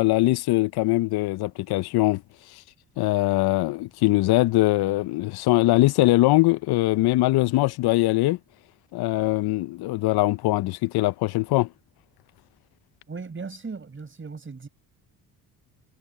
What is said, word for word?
La liste quand même des applications euh, qui nous aident, euh, sont- la liste elle est longue, euh, mais malheureusement je dois y aller. Euh, voilà, on pourra en discuter la prochaine fois. Oui, bien sûr, bien sûr, on s'est dit.